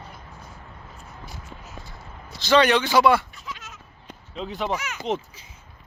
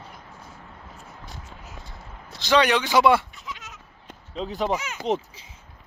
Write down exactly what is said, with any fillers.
수정아 여기 서봐. 여기 서봐. 꽃.